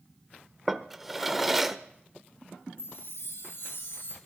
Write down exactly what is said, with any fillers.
(no speech)